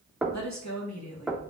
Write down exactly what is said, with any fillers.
Let us go immediately.